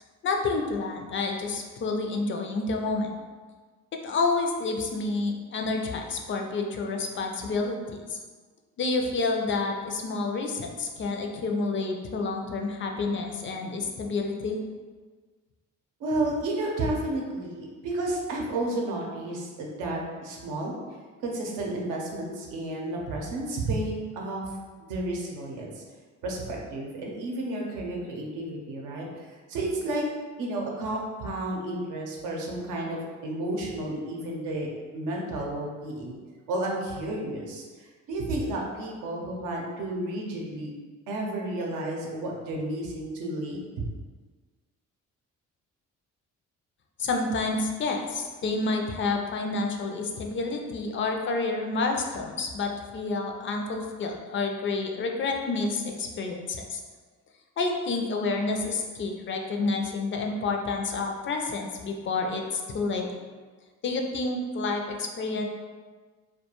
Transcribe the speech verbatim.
Nothing planned, I just fully enjoying the moment. It always leaves me energized for future responsibilities. Do you feel that small resets can accumulate to long term happiness and stability? Well, you know, definitely, because I've also noticed that small, consistent investments in the presence pay off the resilience, perspective, and even your career creativity, right? So it's like, you know, a compound interest for some kind of emotional, even the mental well being. Well, I'm curious. Do you think that people who plan too rigidly ever realize what they're missing too late? Sometimes, yes, they might have financial stability or career milestones but feel unfulfilled or gre- regret missed experiences. I think awareness is key, recognizing the importance of presence before it's too late. Do you think life experience